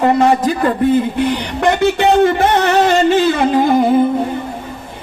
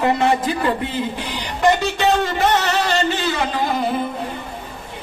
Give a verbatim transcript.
ọmọ àjíkòbí bẹ́bí kẹ́wù bẹ́ẹ̀ ní ọ̀nà.